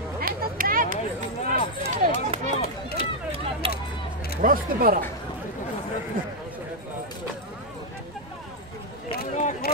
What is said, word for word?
Proste bara.